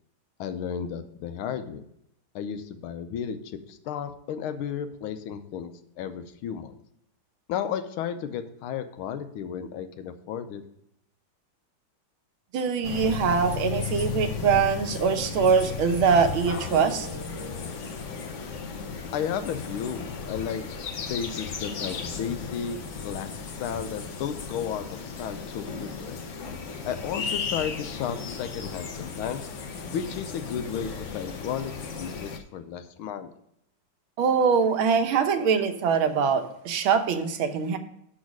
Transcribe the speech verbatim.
I learned that the hard way. I used to buy really cheap stuff and I'd be replacing things every few months. Now I try to get higher quality when I can afford it. Do you have any favorite brands or stores that you trust? I have a few. I like places that have basic, classic style that don't go out of style too quickly. I also try to shop secondhand sometimes, which is a good way to find quality pieces for less money. Oh, I haven't really thought about shopping secondhand.